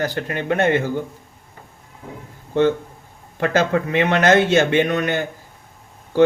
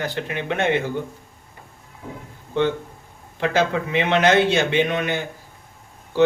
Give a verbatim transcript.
ચટણી બનાવી શકો. કોઈ ફટાફટ મહેમાન આવી ગયા, બહેનોને